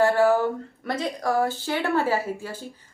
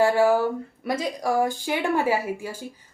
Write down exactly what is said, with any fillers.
तर म्हणजे शेडमध्ये आहे ती, अशी